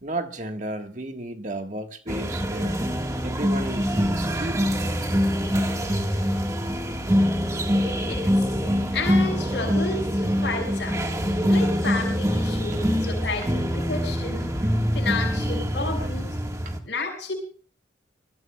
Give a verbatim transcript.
Not gender, we need a workspace where everyone feels free. Yes, and struggles piles up, like family issues, societal pressure, financial problems, natural